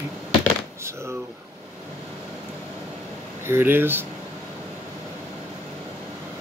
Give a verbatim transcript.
So here it is.